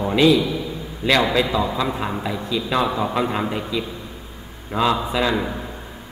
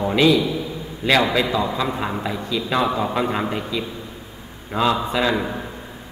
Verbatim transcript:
นี่แล้วไปตอบคำถามใต้คลิปเนาะตอบคำถามใต้คลิปเนาะฉะนั้น